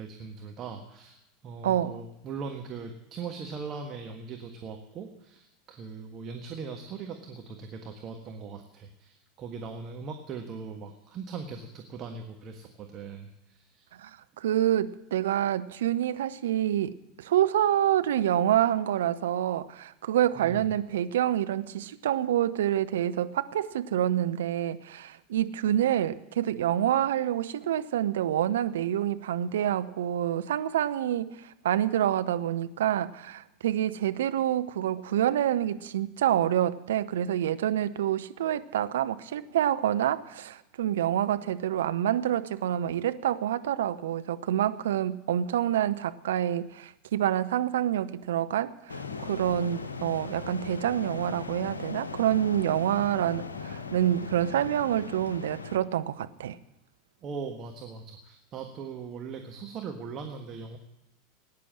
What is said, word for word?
준 둘 다 어. 어 물론 그 티모시 샬라메의 연기도 좋았고 그 뭐 연출이나 스토리 같은 것도 되게 다 좋았던 것 같아. 거기 나오는 음악들도 막 한참 계속 듣고 다니고 그랬었거든. 그 내가 듄이 사실 소설을 영화한 거라서 그거에 음, 관련된 배경 이런 지식 정보들에 대해서 팟캐스트 들었는데 이 듄을 계속 영화하려고 시도했었는데 워낙 내용이 방대하고 상상이 많이 들어가다 보니까 되게 제대로 그걸 구현해내는 게 진짜 어려웠대. 그래서 예전에도 시도했다가 막 실패하거나 좀 영화가 제대로 안 만들어지거나 막 이랬다고 하더라고. 그래서 그만큼 엄청난 작가의 기발한 상상력이 들어간 그런 어 약간 대작 영화라고 해야 되나? 그런 영화라는 그런 설명을 좀 내가 들었던 것 같아. 어 맞아 맞아. 나도 원래 그 소설을 몰랐는데